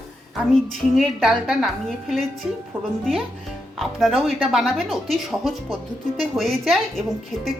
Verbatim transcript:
আমি ঝিঙের ডালটা নামিয়ে ফেলেছি ফোড়ন দিয়ে। আপনারাও এটা বানাবেন, অতি সহজ পদ্ধতিতে হয়ে যায় এবং খেতে